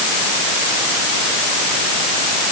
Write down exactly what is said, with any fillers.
(no speech)